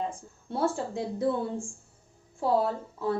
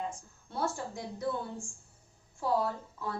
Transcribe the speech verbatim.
Most of the dunes fall on